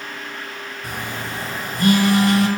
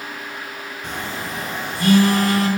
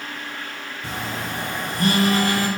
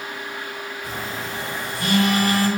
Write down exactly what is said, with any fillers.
(no speech)